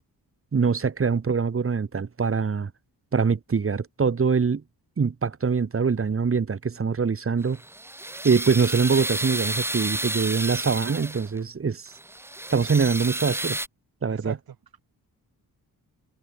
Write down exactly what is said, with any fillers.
No se ha creado un programa gubernamental para, para mitigar todo el impacto ambiental o el daño ambiental que estamos realizando, eh, pues no solo en Bogotá, sino digamos aquí, pues yo vivo en la sabana, entonces es, estamos generando mucha basura, la verdad. Exacto.